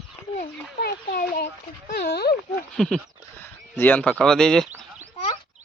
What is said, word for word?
જીયાન પકાવવા દેજે.